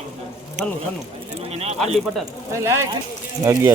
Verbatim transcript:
અગિયાર